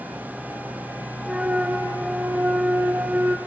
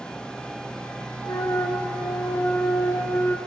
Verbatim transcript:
(no speech)